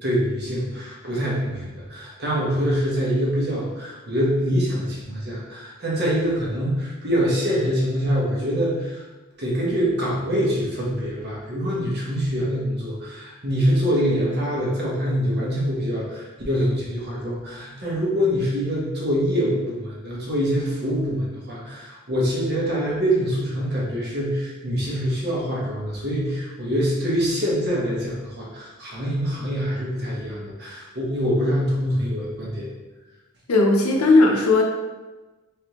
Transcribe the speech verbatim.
对女性不太公平的。当然我说的是在一个比较我觉得理想的情况下，但在一个可能比较现实的情况下，我觉得得根据岗位去分别吧。比如说你是程序员的工作，你是做这个研发的，在我看来你就完全不必要要求用情绪化妆。但如果你是一个做业务部门的，做一些服务部门的话，我其实觉得大家约定俗成的感觉是女性是需要化妆的，所以我觉得对于现在来讲的话，行业行业还是不太一样的。我我不知道你同不同意我的观点。对，我其实刚想说